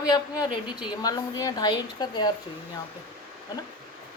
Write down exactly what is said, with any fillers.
अभी आपको यहाँ रेडी चाहिए, मान लो मुझे यहाँ ढाई इंच का तैयार चाहिए यहाँ पे, है ना।